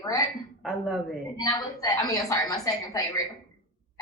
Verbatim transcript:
favorite. I love it. And I would say, I mean, I'm sorry, my second favorite.